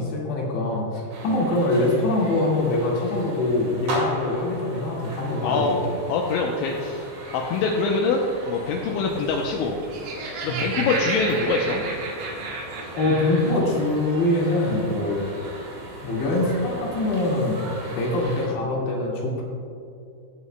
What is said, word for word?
있을 거니까 한번 그러면 레스토랑도 한번 내가 찾아보고 얘기를 하겠구나. 아, 어 그래 오케이. 아 근데 그러면은 뭐 밴쿠버는 본다고 치고 그럼 밴쿠버 주위에는 뭐가 있어? 어 밴쿠버 주위에는 뭐, 뭐 여행 스팟 같은 거는 내가 그때 가본 데는 조